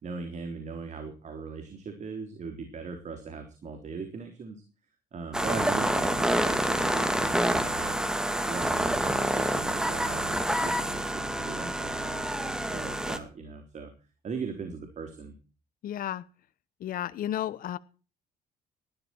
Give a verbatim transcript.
knowing him and knowing how our relationship is, it would be better for us to have small daily connections. Um, you know, so I think it depends on the person. Yeah. Yeah. You know, uh,